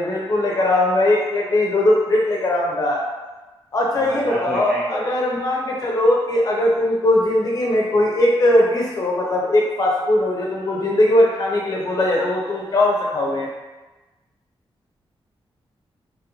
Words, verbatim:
बिल्कुल लेकर आऊंगा, एक प्लेट नहीं दो दो प्लेट लेकर आऊंगा। अच्छा ये बताओ, अगर मान के चलो कि अगर तुमको जिंदगी में कोई एक डिश हो, मतलब एक फास्ट फूड हो जो तुमको जिंदगी भर खाने के लिए बोला जाए, तो वो तुम कौन सा खाओगे?